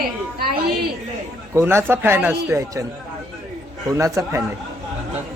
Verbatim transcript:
कोणाचा फॅन असतो याच्यात? कोणाचा फॅन आहे?